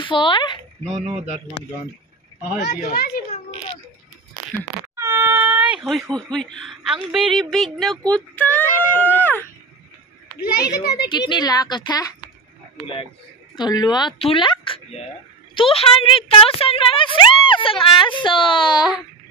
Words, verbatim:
For? No, no, that one gone. Ah, dear. Ay, hoy, hoy, hoy. Ang very big na kuta. कितने लाख था? Two lakhs. Kalwa, two lakh? Yeah. Two hundred thousand para sa isang aso.